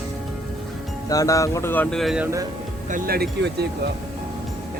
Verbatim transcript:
ദാണ്ട അങ്ങോട്ട് കണ്ടു കഴിഞ്ഞാണ്ട് കല്ലടുക്കി വെച്ചേക്കുക.